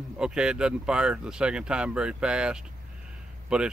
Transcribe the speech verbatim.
Okay, it doesn't fire the second time very fast, but it's